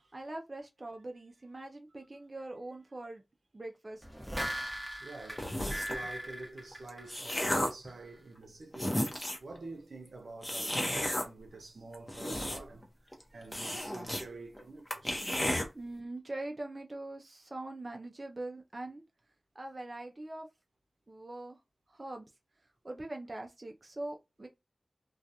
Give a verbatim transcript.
I love fresh strawberries. Imagine picking your own for breakfast. Yeah, it feels like a little slice of countryside in the city. What do you think about our obsession with a small herb garden and some cherry tomatoes? Mm, cherry tomatoes sound manageable, and a variety of uh, herbs would be fantastic. So, we